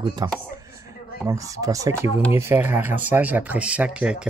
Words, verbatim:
goûtant. Donc c'est pour ça qu'il vaut mieux faire un rinçage après chaque